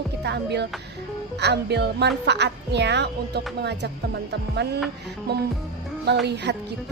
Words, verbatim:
kita ambil ambil manfaatnya untuk mengajak teman-teman melihat kita